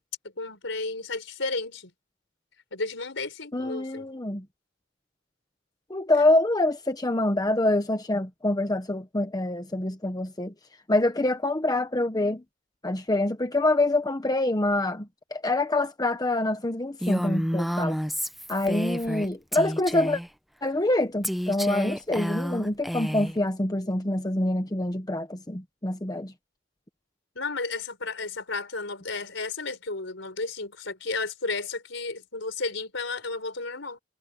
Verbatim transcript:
Eu comprei em site diferente. Mas eu te mandei sim pra você. Hum. Então, eu não lembro se você tinha mandado ou eu só tinha conversado sobre, é, sobre isso com você. Mas eu queria comprar para eu ver a diferença. Porque uma vez eu comprei uma... Era aquelas pratas novecentos e vinte e cinco. Your mama's favorite D J. Mas do jeito. D J então, eu não sei, não, não tem como confiar cem por cento nessas meninas que vendem prata, assim, na cidade. Não, mas essa, pra, essa prata é, é essa mesmo que eu uso, nove dois cinco. Só que ela escurece, só que quando você limpa, ela, ela volta ao normal.